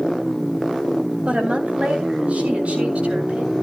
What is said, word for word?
But a month later, she had changed her opinion.